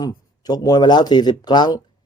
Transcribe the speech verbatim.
ชกมวยมาแล้วสี่สิบครั้ง